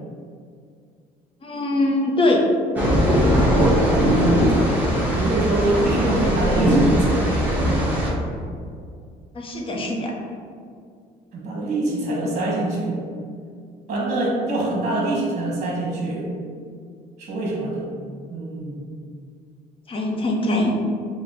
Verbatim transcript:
嗯，对。呃，是的，是的。很大的力气才能塞进去啊，那要很大的力气才能塞进去，是为什么呢？嗯。猜一猜一猜。